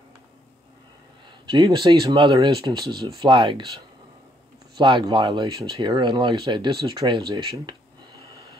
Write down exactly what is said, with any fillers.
So you can see some other instances of flags, flag violations here. And like I said, this is transitioned.